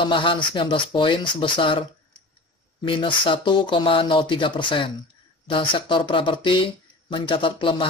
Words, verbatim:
tambahan sembilan belas poin sebesar minus satu koma nol tiga persen. Dan sektor properti mencatat pelemahan